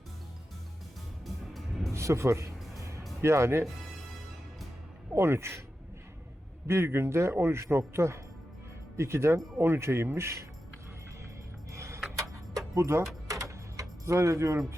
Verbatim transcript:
sıfır. Yani on üç. Bir günde on üç nokta iki'den on üç'e inmiş. Bu da zannediyorum ki